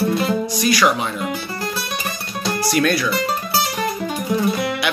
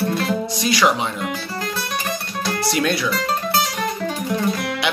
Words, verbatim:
C sharp minor, C major,